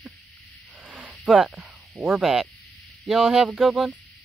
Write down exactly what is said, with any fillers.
But we're back. Y'all have a good one.